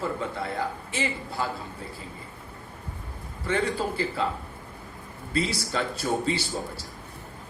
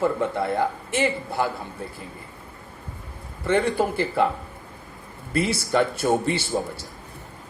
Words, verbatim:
पर बताया एक भाग हम देखेंगे। प्रेरितों के काम बीस का चौबीसवां वचन।